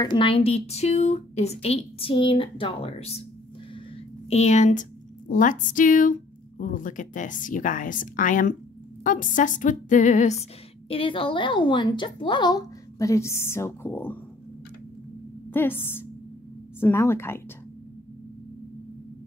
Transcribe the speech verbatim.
ninety-two is eighteen dollars. And let's do, oh, look at this, you guys. I am obsessed with this. It is a little one, just little, but it is so cool. This is malachite.